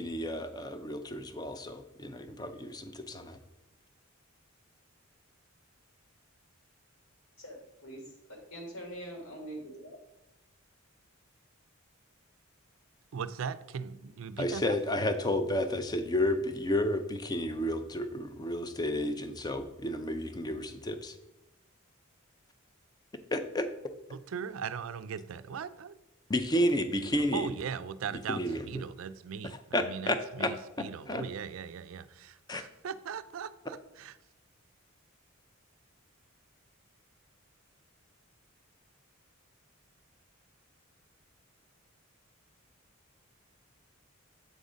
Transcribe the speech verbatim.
media uh, realtor as well, so you know, I can probably give you some tips on that. Please, Antonio, only. What's that? Can you repeat I that? said I had told Beth. I said you're you're a bikini realtor, real estate agent, so you know maybe you can give her some tips. Realtor? I don't. I don't get that. What? Bikini, bikini. Oh yeah, without a doubt, bikini. Speedo. That's me. I mean, that's me, Speedo. Oh yeah, yeah, yeah, yeah.